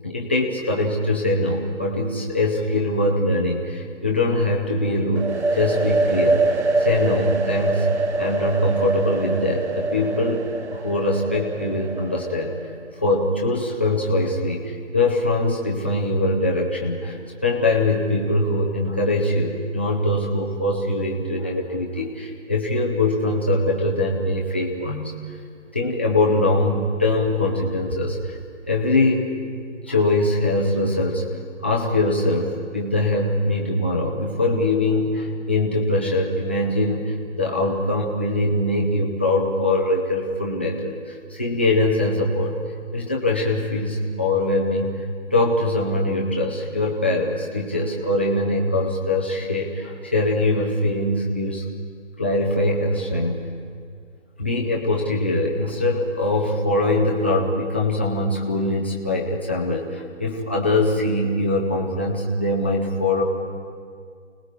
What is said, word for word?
It takes courage to say no, but it's a skill worth learning. You don't have to be rude, just be clear. Say no, thanks, I'm not comfortable with that. The people who respect you will understand. Fourth, choose friends wisely. Your friends define your direction. Spend time with people who encourage you, not those who force you into negativity. A few good friends are better than many fake ones. Think about long term consequences. Every choice has results. Ask yourself, will the help me tomorrow? Before giving in to pressure, imagine the outcome. Will it make you proud or regretful later? Seek guidance and support. If the pressure feels overwhelming, talk to someone you trust, your parents, teachers, or even a counselor. Share, sharing your feelings gives clarify and strength. Be a positive leader. Instead of following the crowd, become someone who leads by example. If others see your confidence, they might follow.